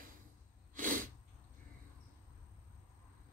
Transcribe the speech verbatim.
(no speech)